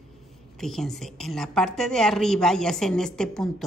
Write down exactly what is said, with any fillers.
Fíjense, en la parte de arriba, ya sea en este punto